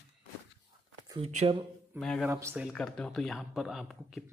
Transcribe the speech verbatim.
future में अगर आप सेल करते हो तो यहाँ पर आपको कितना